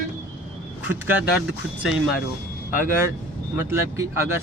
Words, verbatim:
खुद का दर्द खुद से ही मारो। अगर मतलब कि अगर